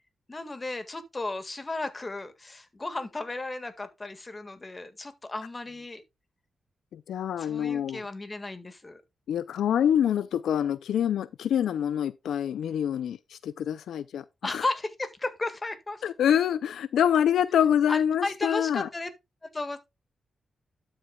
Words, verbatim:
なので、ちょっとしばらくご飯食べられなかったりするので、ちょっとあんまりじゃあ、あそういう系のは見れないんです。いや、可愛いものとか、あの、綺麗も綺麗なものをいっぱい見るようにしてください、じゃあ。ありがとうございます。うん、どうもありがとうござあ、いまはい、楽しかっした。たです。ありがとうご